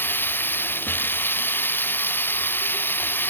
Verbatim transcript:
(no speech)